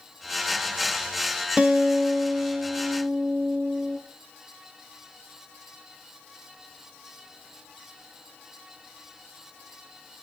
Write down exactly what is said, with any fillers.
(no speech)